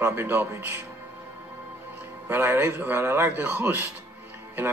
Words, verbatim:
Rabbi When I arrived, when I arrived in Chust,